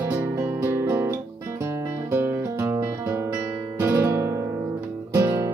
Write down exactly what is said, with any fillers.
(no speech)